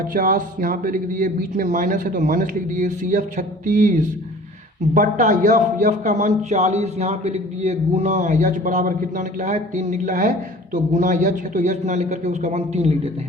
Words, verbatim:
पचास यहाँ पे लिख दिए, बीच में माइनस है तो माइनस लिख दिए, सी एफ छत्तीस बट्टा यफ, यफ का मान चालीस यहाँ पे लिख दिए, गुना यच बराबर कितना निकला है, तीन निकला है, तो गुना यच है तो यच ना लिख करके उसका मान तीन लिख देते हैं।